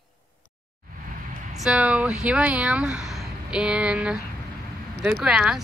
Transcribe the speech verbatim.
So here I am in the grass.